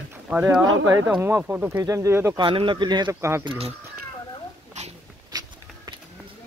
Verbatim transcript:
अरे यार कहीं तो हुआ फोटो खींचने जो तो कानून न पिली है तब कहाँ पिली है।